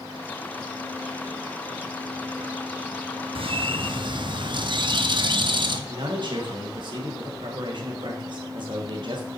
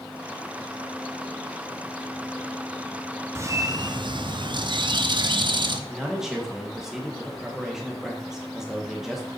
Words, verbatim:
Not in shields, we proceed with the preparation of breakfast, as though we had just